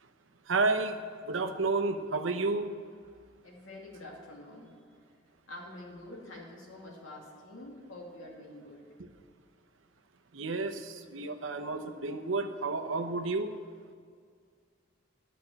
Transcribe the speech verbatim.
Hi, good afternoon. How are you? A very good afternoon. I'm doing good. Thank you so much for asking. Hope you are doing good. Yes, we. I'm also doing good. How How would you?